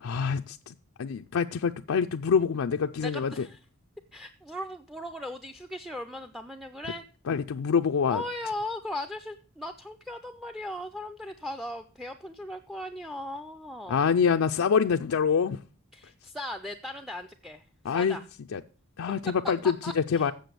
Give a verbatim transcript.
아 진짜 아니 빨리 제발 좀 빨리 좀 물어보면 안 될까 내가 기사님한테. 물어보 뭐라 그래? 어디 휴게실 얼마나 남았냐 그래? 빨리 좀 물어보고 와. 어야, 그 아저씨 나 창피하단 말이야. 사람들이 다 나 배 아픈 줄 알 거 아니야. 아니야 나 싸버린다 진짜로. 싸, 내 다른 데 앉을게. 아이 싸자. 진짜. 아 제발 빨리 좀 진짜 제발.